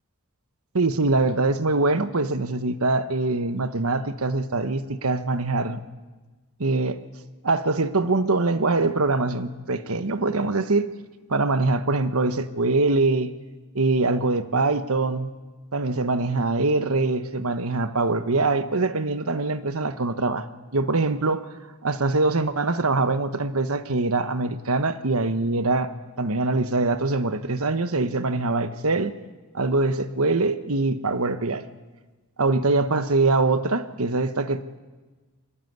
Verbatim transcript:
Sí, sí, la verdad es muy bueno, pues se necesita eh, matemáticas, estadísticas, manejar eh, hasta cierto punto un lenguaje de programación pequeño, podríamos decir, para manejar, por ejemplo, S Q L, eh, algo de Python, también se maneja R, se maneja Power B I, pues dependiendo también la empresa en la que uno trabaja. Yo, por ejemplo, hasta hace dos semanas trabajaba en otra empresa que era americana y ahí era también analista de datos, demoré tres años y ahí se manejaba Excel, algo de S Q L y Power B I. Ahorita ya pasé a otra, que es a esta que